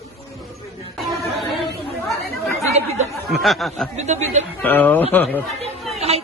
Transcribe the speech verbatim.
Bida-bida. Bida-bida. Oo.